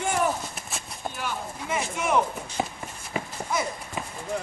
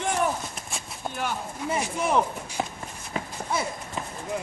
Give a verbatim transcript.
Mezzo!